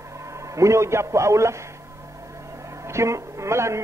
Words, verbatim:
mu ñëw jàpp aw laf ci malaan